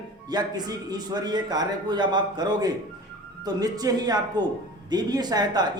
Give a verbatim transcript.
या किसी ईश्वरीय कार्य को जब आप करोगे तो निश्चय ही आपको देवीय सहायता,